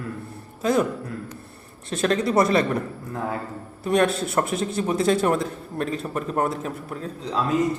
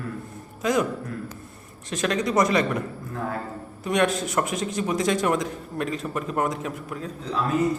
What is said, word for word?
তাই তো? সে সেটা কিন্তু পয়সা লাগবে না। না একদম। তুমি আর সবশেষে কিছু বলতে চাইছো আমাদের মেডিকেল সম্পর্কে বা আমাদের ক্যাম্প সম্পর্কে? আমি